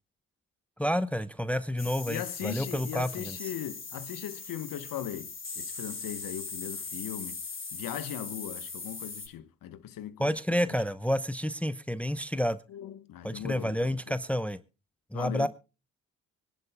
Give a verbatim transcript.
Claro, cara, a gente conversa de novo E aí. Valeu assiste, pelo e papo, Vinícius. assiste, assiste esse filme que eu te falei. Esse francês aí, o primeiro filme. Viagem à Lua, acho que alguma coisa do tipo. Aí depois você me Pode conta. crer, cara. Vou assistir sim, fiquei bem instigado. Ah, Pode crer, demorou valeu a então. indicação aí. Um Valeu. abraço.